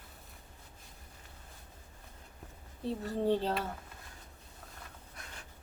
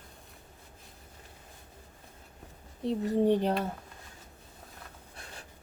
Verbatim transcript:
이게 무슨 일이야?